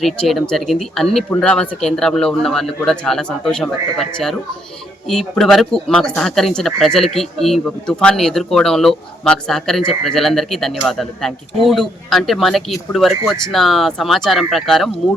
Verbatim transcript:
Treat చేయడం జరిగింది. అన్ని పునరావాస కేంద్రంలో ఉన్న వాళ్ళు కూడా చాలా సంతోషం వ్యక్తపరిచారు. ఇప్పటి వరకు మాకు సహకరించిన ప్రజలకి, ఈ తుఫాన్ని ఎదుర్కోవడంలో మాకు సహకరించిన ప్రజలందరికీ ధన్యవాదాలు. Thank you. మూడు అంటే మనకి ఇప్పటి వరకు వచ్చిన సమాచారం ప్రకారం మూడు